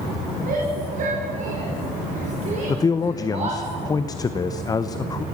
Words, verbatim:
The theologians point to this as a